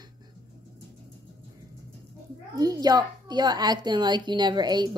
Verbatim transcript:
Y'all, y'all acting like you never ate